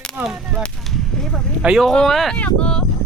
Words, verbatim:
Ayoko nga.